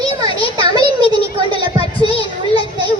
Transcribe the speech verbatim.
தமிழின் மீது நீ கொண்டுள்ள பற்று என் உள்ளத்தை